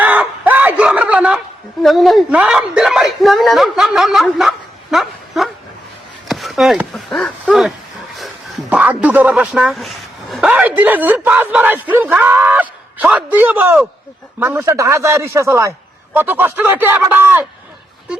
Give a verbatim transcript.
নাম এই গোলামের বলা নাম নাম নাম দিলাম মারি নাম নাম নাম নাম নাম নাম নাম নাম এই বাঘ দুগাবার বাস না এই দিনে যদি পাঁচবার আইসক্রিম খাস সব দিয়ে বউ মানুষটা ঢাকা যায় রিক্সা চালায় কত কষ্ট করে কে বাড়ায় তুই